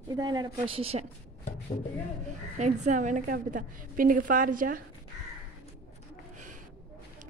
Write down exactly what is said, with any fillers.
இதான் என்னோடய position. Exam எனக்கு அப்படி தான். பின்னுக்கு ஃபாரிஜா